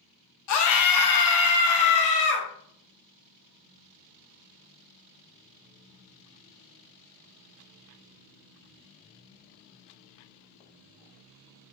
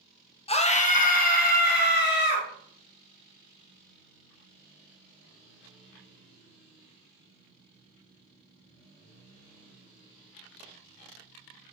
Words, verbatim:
(no speech)